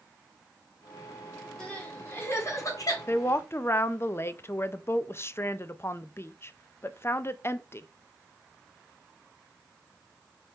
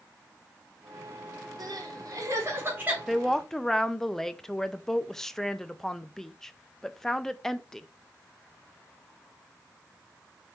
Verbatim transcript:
They walked around the lake to where the boat was stranded upon the beach, but found it empty.